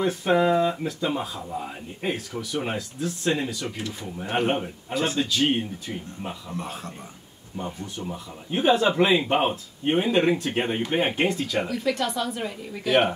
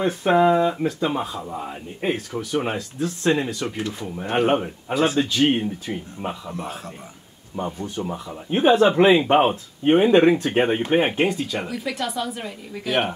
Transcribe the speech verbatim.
With uh, Mister Makhabane. Hey, it's so nice. This surname is so beautiful, man. I love it. I love the G in between. Makhabane. Mavuso Makhabane. You guys are playing bout. You're in the ring together. You're playing against each other. We picked our songs already. We're good. Yeah.